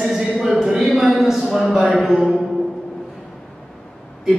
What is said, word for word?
is equal to three minus one by two.